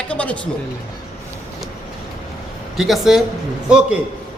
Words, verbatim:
একেবারে স্লো। ঠিক আছে, ওকে।